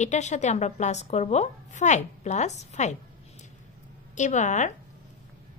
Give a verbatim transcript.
এটার সাথে আমরা প্লাস করব ফাইভ প্লাস ফাইভ। এবার